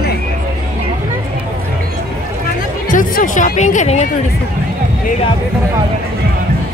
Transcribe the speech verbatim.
चल शॉपिंग करेंगे थोड़ी सी।